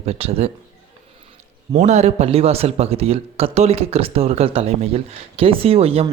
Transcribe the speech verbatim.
பெற்றது. மூணாறு பள்ளிவாசல் பகுதியில் கத்தோலிக்க கிறிஸ்தவர்கள் தலைமையில் கேசிஒய்எம்